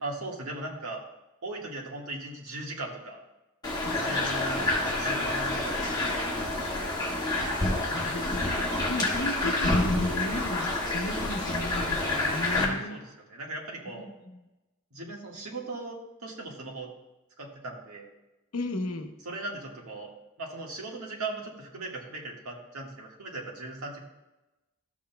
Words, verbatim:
あ、そうっすね、でもなんか、多い時だとほんといちんちじゅうじかんとかやったりしますね。そうですよね。なんかやっぱりこう、自分その仕事としてもスマホを使ってたんでええええ。それなんでちょっとこう、ま、その仕事の時間もちょっと含めれば含めると変わっちゃうんですけど、含めたらやっぱじゅうさんじ